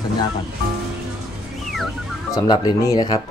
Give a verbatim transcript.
สัญญาก่อนสำหรับเรนนี่นะครับ